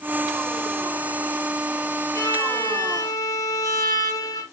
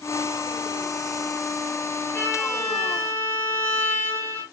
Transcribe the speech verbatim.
(no speech)